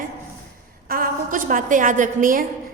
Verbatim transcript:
आपको कुछ बातें याद रखनी है।